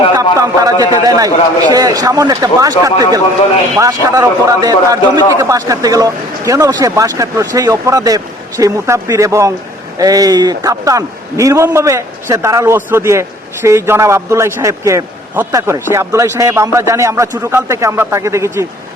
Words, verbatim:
কাপ্তান তারা যেতে দেয় নাই। সে সামান্য একটা বাঁশ কাটতে গেল, বাঁশ কাটার অপরাধে তার জমি থেকে বাঁশ কাটতে গেল। কেন সে বাঁশ কাটলো সেই অপরাধে সেই মুতাব্বির এবং এই কাপ্তান নির্মমভাবে সে ধারালো অস্ত্র দিয়ে সেই জনাব আবদুল্লাহ সাহেবকে হত্যা করে। সেই আবদুল্লাহ সাহেব আমরা জানি, আমরা ছোটকাল থেকে আমরা তাকে দেখেছি